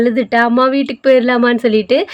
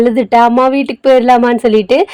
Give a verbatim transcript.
அழுதுட்டா அம்மா வீட்டுக்கு போயிடலாமான்னு சொல்லிட்டு